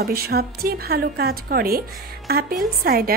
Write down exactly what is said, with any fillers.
তবে সবচেয়ে ভালো কাজ করে আপেল সাইডার